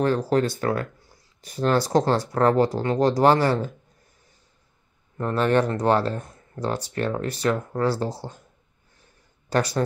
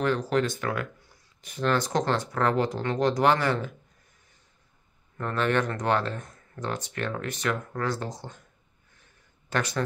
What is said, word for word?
выходит из строя. Сколько у нас проработал? Ну, год два, наверное. Ну, наверное, два, да. двадцать первого. И все, уже сдохло. Так что